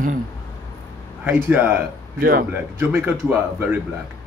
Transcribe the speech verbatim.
Mm-hmm. Haiti are pure yeah. black. Jamaica too are very black.